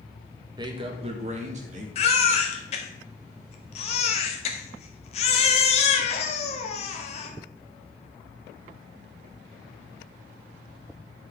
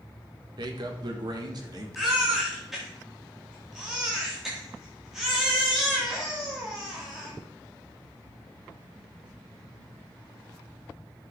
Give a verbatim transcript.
Bake up the grains in a